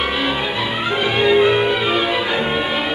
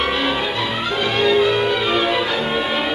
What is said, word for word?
(no speech)